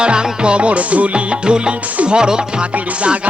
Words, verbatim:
রাং কমর ধুলি ধুলি ঘর থাকির জাগা